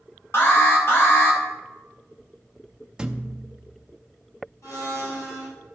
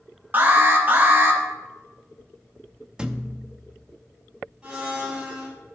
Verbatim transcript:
(no speech)